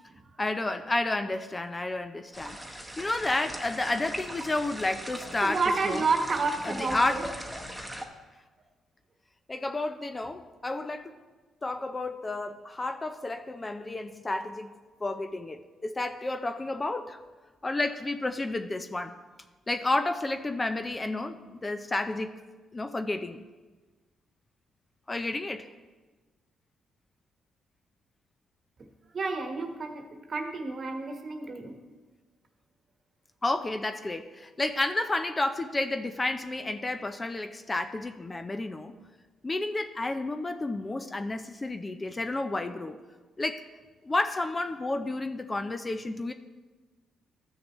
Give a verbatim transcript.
I don't, I don't understand. I don't understand. You know that uh, the other thing which I would like to start to What are show, your thoughts uh, the about art, it? like about you know, I would like to talk about the heart of selective memory and strategic forgetting it. Is that you're talking about, or like we proceed with this one, like art of selective memory and no the strategic, you know, forgetting. Are you getting it? Yeah, yeah, you can continue. I'm listening to you. Okay, that's great. Like another funny toxic trait that defines me entire personality, like strategic memory, no, meaning that I remember the most unnecessary details. I don't know why, bro. Like what someone wore during the conversation two